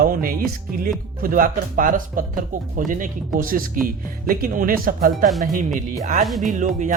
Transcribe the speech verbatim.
ने इस किले को खुदवाकर पारस पत्थर को खोजने की कोशिश की, लेकिन उन्हें सफलता नहीं मिली। आज भी लोग